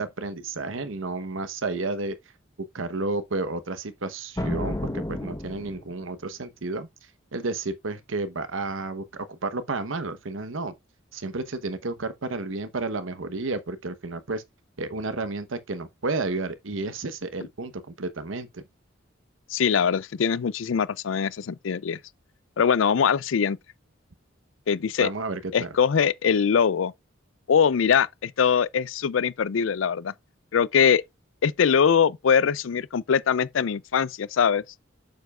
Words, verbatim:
aprendizaje, no más allá de buscarlo pues otra situación, porque pues no tiene ningún otro sentido el decir pues que va a, buscar, a ocuparlo para mal, al final no, siempre se tiene que buscar para el bien, para la mejoría, porque al final pues es una herramienta que nos puede ayudar y ese es el punto completamente. Sí, la verdad es que tienes muchísima razón en ese sentido, Elías. Pero bueno, vamos a la siguiente. Eh, dice, vamos a ver qué tal. Escoge el logo. Oh, mira, esto es súper imperdible, la verdad. Creo que este logo puede resumir completamente mi infancia, ¿sabes?